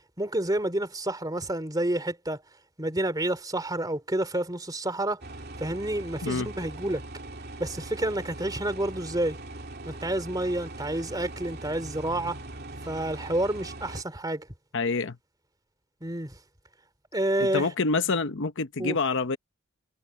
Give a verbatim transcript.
ممكن زي مدينة في الصحراء مثلا، زي حتة مدينة بعيدة في صحراء او كده، فهي في نص الصحراء فاهمني، مفيش امم زومبي هيجولك. بس الفكرة انك هتعيش هناك برضو ازاي؟ ما انت عايز مية، انت عايز اكل، انت عايز زراعة، فالحوار مش احسن حاجة. حقيقة. امم انت اه. ممكن مثلا ممكن تجيب قول. عربية